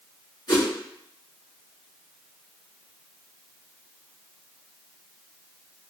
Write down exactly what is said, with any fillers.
(no speech)